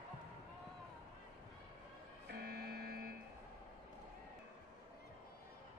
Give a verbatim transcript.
(no speech)